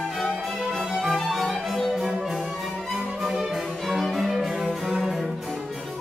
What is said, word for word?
(no speech)